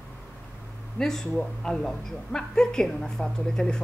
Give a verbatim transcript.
nel suo alloggio. Ma perché non ha fatto le telefonate?